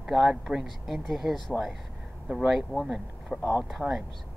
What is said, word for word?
God brings into his life the right woman for all times.